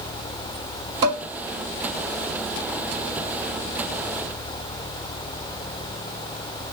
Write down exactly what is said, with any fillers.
(no speech)